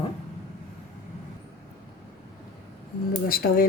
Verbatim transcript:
ముందుగా స్టవ్